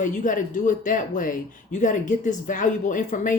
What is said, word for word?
You got to do it that way. You got to get this valuable information